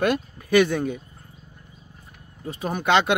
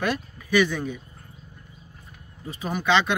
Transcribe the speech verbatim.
पे भेजेंगे। दोस्तों हम क्या करें